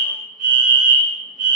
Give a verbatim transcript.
(no speech)